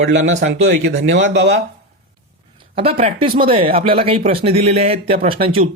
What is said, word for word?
वडिलांना सांगतोय की धन्यवाद बाबा. आता प्रॅक्टिसमध्ये आपल्याला काही प्रश्न दिलेले आहेत, त्या प्रश्नांची